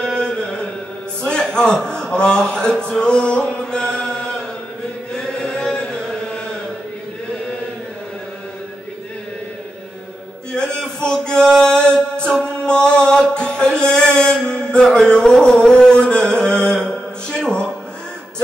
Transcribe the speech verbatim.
صيحة راحت أمنا يا الفقد تماك حلم بعيونه شنو